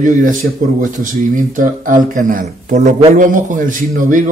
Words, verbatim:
Y gracias por vuestro seguimiento al canal. Por lo cual vamos con el signo Virgo.